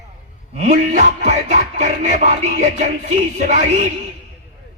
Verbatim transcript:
मुल्ला पैदा करने वाली एजेंसी इस्राइल